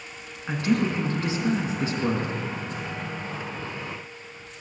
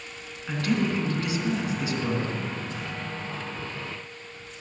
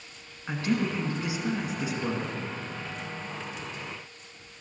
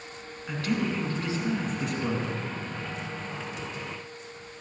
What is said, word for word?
Until we have dispersed this world.